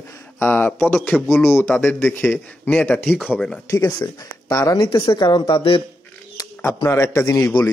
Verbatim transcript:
পদক্ষেপগুলো তাদের দেখে নেওয়াটা ঠিক হবে না, ঠিক আছে? তারা নিতেছে কারণ তাদের, আপনার একটা জিনিস বলি,